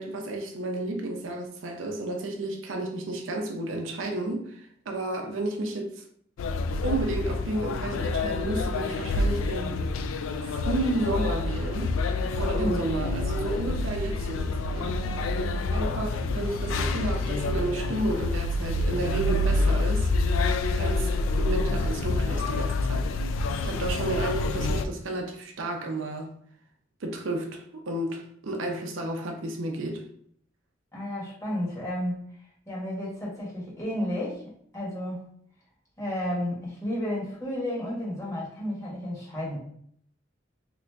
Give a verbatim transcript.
was echt so meine Lieblingsjahreszeit ist. Und tatsächlich kann ich mich nicht ganz so gut entscheiden. Aber wenn ich mich jetzt unbedingt auf Biegen und Brechen entscheiden müsste, würde ich wahrscheinlich im frühen Sommer wählen. Oder im Sommer. Also so ungefähr jetzt hier. Einfach, wenn ich das Gefühl habe, dass meine Stimmung in der Zeit in der Regel besser ist, als im Winter als dunkel ist die ganze Zeit. Ich habe da schon gemerkt, dass mich das relativ stark immer betrifft und einen Einfluss darauf hat, wie es mir geht. Ah ja, spannend. Ähm, ja, mir geht es tatsächlich ähnlich. Also ähm, ich liebe den Frühling und den Sommer. Ich kann mich halt nicht entscheiden.